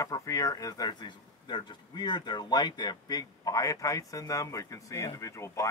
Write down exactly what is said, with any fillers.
for fear is there's these, they're just weird, they're light, they have big biotites in them, you can see yeah. individual biotites.